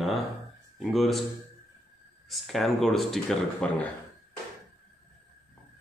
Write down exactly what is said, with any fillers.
இங்கே ஒரு ஸ்கேன் கோடு ஸ்டிக்கர் இருக்கு பாருங்க.